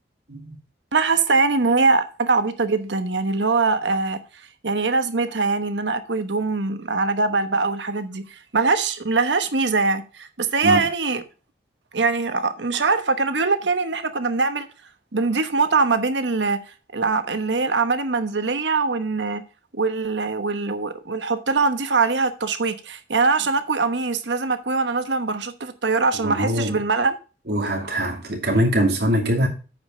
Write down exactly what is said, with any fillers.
انا حاسه يعني ان هي حاجه عبيطه جدا، يعني اللي هو آه يعني ايه لازمتها؟ يعني ان انا اكوي هدوم على جبل بقى والحاجات دي ملهاش ملهاش ميزه يعني. بس هي مم. يعني يعني مش عارفه، كانوا بيقولك يعني ان احنا كنا بنعمل بنضيف متعه ما بين ال- الع- اللي هي الاعمال المنزليه ون وال... وال... ونحط لها نضيف عليها التشويق. يعني انا عشان اكوي قميص لازم اكويه وانا نازله من باراشوت في الطياره عشان ما احسش أوه. بالملل. وهت هت كمان كام سنة كده